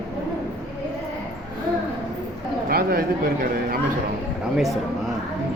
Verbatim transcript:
ராஜா இது போயிருக்காரு ராமேஸ்வரம். ராமேஸ்வரமா?